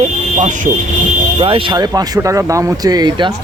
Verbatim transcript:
পাঁচশো, প্রায় সাড়ে পাঁচশো টাকা দাম হচ্ছে এইটা।